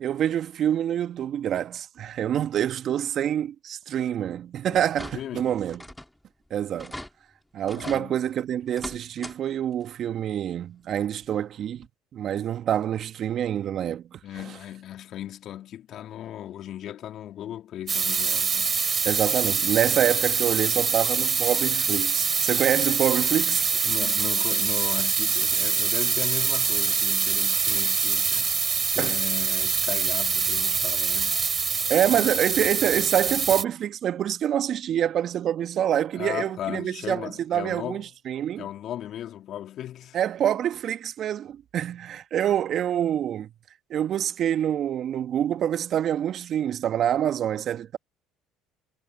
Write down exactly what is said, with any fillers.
Eu vejo filme no YouTube grátis. Eu não, eu estou sem streamer no Streaming. momento. Exato. A última coisa que eu tentei assistir foi o filme Ainda Estou Aqui, mas não estava no streaming ainda na época. É, a- acho que eu ainda estou aqui, tá no. Hoje em dia tá no Globoplay, se eu não me engano. Exatamente. Nessa época que eu olhei só estava no Pobreflix. Você conhece o Pobreflix? No, no, co- no, aqui é, é- deve ser a mesma coisa que aquele que, que, que é Sky Gap que a gente fala, né? É, mas esse, esse, esse site é Pobreflix, mas é por isso que eu não assisti, apareceu para mim só lá. Eu queria, Ah, eu queria tá. ver se, já- Chama. se É dava o em algum nome, é streaming. o nome mesmo, Pobre Fix? É Pobreflix mesmo. Eu, eu, eu busquei no, no Google para ver se estava em algum streaming, estava na Amazon, etcétera.